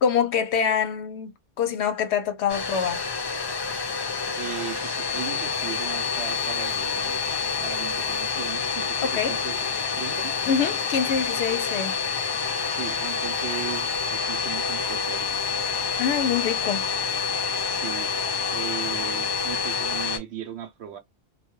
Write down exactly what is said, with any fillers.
¿Cómo que te han cocinado que te ha tocado probar? Eh, pues ellos estuvieron acá para el, para mi interpromoción, me tocó Ok. fue quince, pregúntame. Ujú, quince, dieciséis, sí. Sí, entonces aquí hicimos un pozole. Ay, muy rico. Sí, eh, me, pues, me dieron a probar.